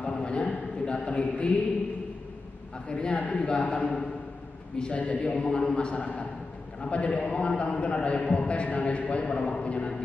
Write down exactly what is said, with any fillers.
apa namanya tidak teliti, akhirnya nanti juga akan bisa jadi omongan masyarakat. Kenapa jadi omongan? Kan mungkin ada yang protes dan lain sebagainya pada waktunya nanti.